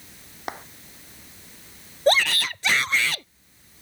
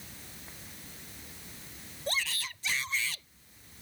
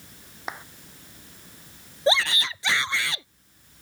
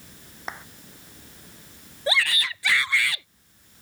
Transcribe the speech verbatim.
(no speech)